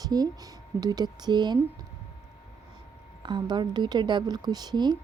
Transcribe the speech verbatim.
দুইটা চেন, আবার দুইটা ডাবল কুশি,